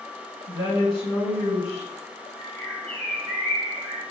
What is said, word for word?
then it's no use.